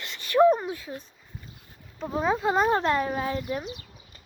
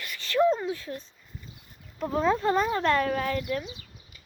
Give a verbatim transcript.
kişi olmuşuz. Babama falan haber verdim.